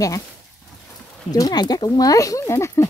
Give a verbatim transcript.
Dạ. Chú này chắc cũng mới nữa nè.